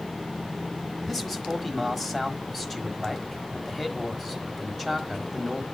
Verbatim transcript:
This was forty miles south of Stuart Lake, at the headwaters of the Nechaco, the north